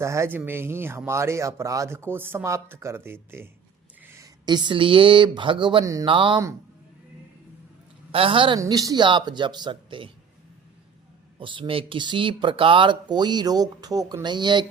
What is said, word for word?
सहज में ही हमारे अपराध को समाप्त कर देते हैं। इसलिए भगवान नाम अहरनिश आप जप सकते हैं, उसमें किसी प्रकार कोई रोक ठोक नहीं है